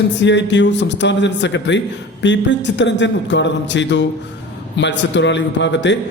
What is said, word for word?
C I T U സംസ്ഥാന general secretary P P Chittaranjan ഉദ്ഘാടനം ചെയ്തു. മത്സ്യത്തൊഴിലാളി വിഭാഗത്തെ